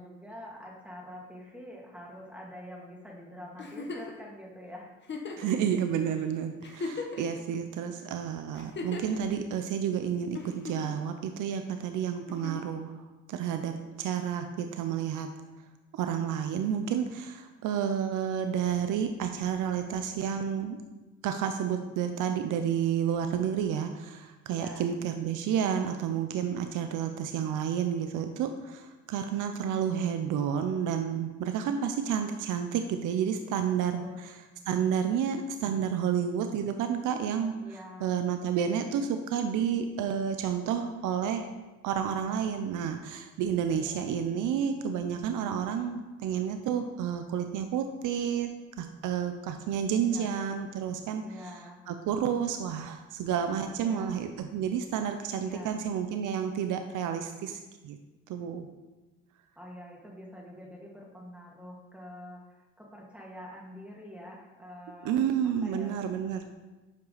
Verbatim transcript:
juga acara T V harus ada yang bisa didramatisir kan gitu ya. Iya benar-benar. Iya sih. Terus uh, mungkin tadi uh, saya juga ingin ikut jawab itu ya Kak, tadi yang pengaruh terhadap cara kita melihat orang lain mungkin uh, dari acara realitas yang Kakak sebut dari tadi dari luar negeri ya, kayak Kim Kardashian atau mungkin acara realitas yang lain gitu. Itu karena terlalu hedon dan mereka kan pasti cantik-cantik gitu ya, jadi standar standarnya standar Hollywood gitu kan Kak, yang Iya. uh, notabene tuh suka dicontoh oleh orang-orang lain. Nah di Indonesia ini kebanyakan orang-orang pengennya tuh uh, kulitnya putih, kak- uh, kakinya Iya. jenjang, terus kan Iya. uh, kurus, wah segala macem malah itu. Jadi standar kecantikan Iya. sih mungkin yang tidak realistis gitu. Oh ya, itu bisa juga jadi berpengaruh ke kepercayaan diri ya. Eh, Hmm, apa ya? benar-benar.